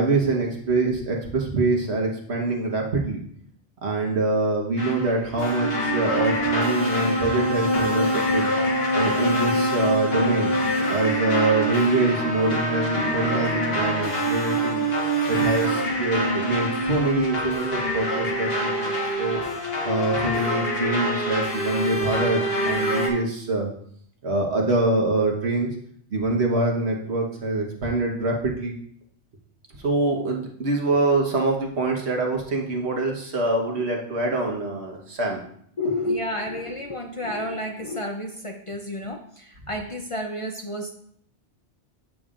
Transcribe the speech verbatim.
Highways and express, expressways are expanding rapidly, and uh, we know that how much uh, of money and budget has been invested uh, in this uh, domain, as uh, railway is modernizing, modernizing and innovating. It has uh, gained so many, so many progress that so uh, so many trains like Vande Bharat and various uh, uh, other uh, trains. The Vande Bharat networks has expanded rapidly. So uh, th- these were some of the points that I was thinking. What else uh, would you like to add on, uh, Sam? Yeah, I really want to add on like the service sectors, you know. I T service was